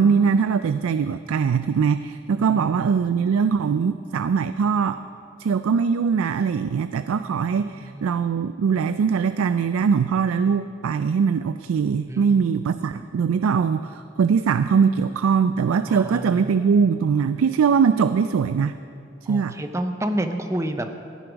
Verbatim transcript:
นี่นะถ้าเราตัดสินใจอยู่กับแกถูกไหมแล้วก็บอกว่าเออในเรื่องของสาวใหม่พ่อเชลก็ไม่ยุ่งนะอะไรอย่างเงี้ยแต่ก็ขอให้เราดูแลซึ่งกันและกันในด้านของพ่อและลูกไปให้มันโอเคไม่มีอุปสรรคโดยไม่ต้องเอาคนที่สามเข้ามาเกี่ยวข้องแต่ว่าเชลก็จะไม่ไปยุ่งตรงนั้นพี่เชื่อว่ามันจบได้สวยนะโอเชื่อเคต้องต้องเน้นคุยแบบ